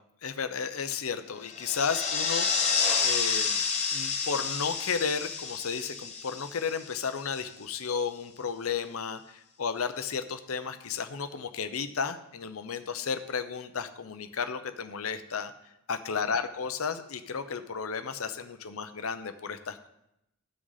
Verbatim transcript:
Es ver e es cierto. Y quizás uno, eh, mm, por no querer, como se dice, com por no querer empezar una discusión, un problema o hablar de ciertos temas, quizás uno como que evita en el momento hacer preguntas, comunicar lo que te molesta, aclarar cosas, y creo que el problema se hace mucho más grande por estas